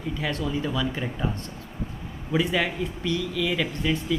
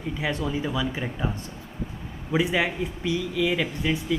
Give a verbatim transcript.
it has only the one correct answer. What is that? If P A represents the